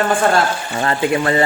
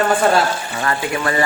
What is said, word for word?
Masarap. Nakatikim mo lang.